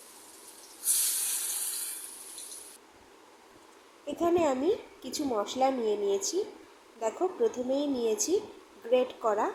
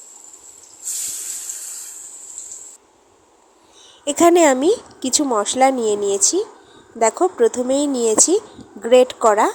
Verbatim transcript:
এখানে আমি কিছু মশলা নিয়ে নিয়েছি। দেখো প্রথমেই নিয়েছি গ্রেট করা